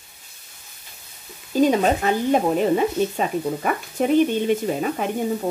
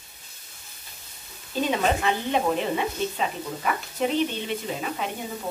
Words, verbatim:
ഇനി നമ്മൾ നല്ലപോലെ ഒന്ന് മിക്സ് ആക്കി കൊടുക്കാം. ചെറിയ തീയിൽ വെച്ച് വേണം, കരിഞ്ഞൊന്നും